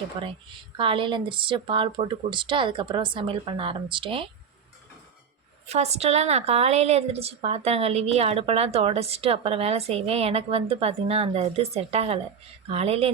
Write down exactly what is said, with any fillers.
வைக்க போகிறேன். காலையில் எழுந்திரிச்சிட்டு பால் போட்டு குடிச்சிட்டு அதுக்கப்புறம் சமையல் பண்ண ஆரம்பிச்சிட்டேன். ஃபஸ்ட்டெல்லாம் நான் காலையில் எழுந்திரிச்சு பாத்திரம் கழுவி அடுப்பெல்லாம் துடைச்சிட்டு அப்புறம் வேலை செய்வேன். எனக்கு வந்து பார்த்திங்கன்னா அந்த இது செட் ஆகலை. காலையில்